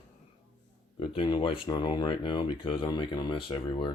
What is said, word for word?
Good thing the wife's not home right now because I'm making a mess everywhere.